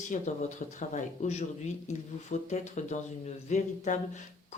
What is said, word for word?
Dans votre travail aujourd'hui, il vous faut être dans une véritable